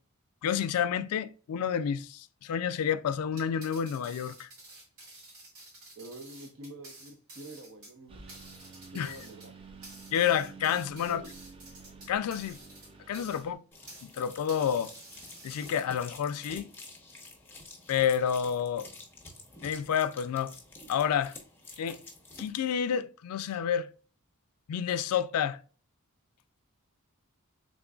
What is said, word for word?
Yo, sinceramente, uno de mis sueños sería pasar un año nuevo en Nueva York. Pero ¿quién va a decir? Quiero ir a Wyoming. Quiero ir a Kansas. Bueno, Kansas sí. Kansas te lo puedo, te lo puedo decir que a lo mejor sí. Pero de ahí fuera, pues no. Ahora, ¿qué? ¿Quién quiere ir? No sé, a ver. Minnesota.